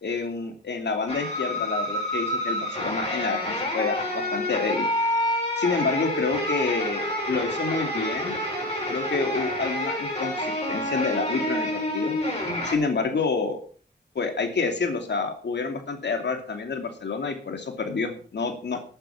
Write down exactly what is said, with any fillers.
en, en la banda izquierda, la verdad es que hizo que el Barcelona en la defensa fuera bastante débil. Sin embargo, creo que lo hizo muy bien. Creo que hubo alguna inconsistencia del árbitro en el partido. Sin embargo, pues hay que decirlo, o sea, hubieron bastantes errores también del Barcelona y por eso perdió. No, no,